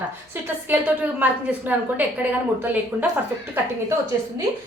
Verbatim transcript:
So ఇట్లా scale తోటి marking చేసుకున్నాను అనుకోండి ఎక్కడ కానీ ముడతలు లేకుండా పర్ఫెక్ట్ కటింగ్ అయితే వచ్చేస్తుంది.